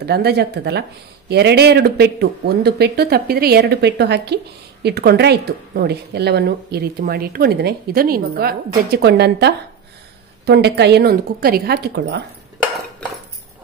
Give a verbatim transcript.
ಅಂದಾಜಾಗ್ತದಲ್ಲ. ಎರಡೇ ಎರಡು ಪೆಟ್ಟು, ಒಂದು ಪೆಟ್ಟು ತಪ್ಪಿದ್ರೆ ಎರಡು ಪೆಟ್ಟು ಹಾಕಿ ಇಟ್ಕೊಂಡ್ರೆ ಆಯ್ತು. ನೋಡಿ ಎಲ್ಲವನ್ನು ಈ ರೀತಿ ಮಾಡಿ ಇಟ್ಕೊಂಡಿದ್ದೇನೆ. ಇದನ್ನು ಇವಾಗ ಜಜ್ಜಿಕೊಂಡಂತ ತೊಂಡೆಕಾಯಿಯನ್ನು ಒಂದು ಕುಕ್ಕರಿಗೆ ಹಾಕಿಕೊಳ್ಳುವ.